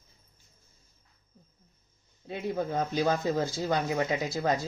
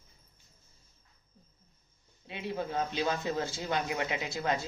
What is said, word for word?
Ready बघा आपली वाफेवरची वांगे बटाट्याची भाजी.